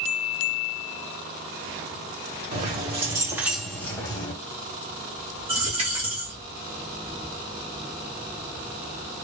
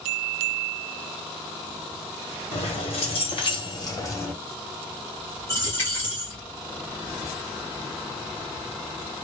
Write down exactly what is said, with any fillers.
(no speech)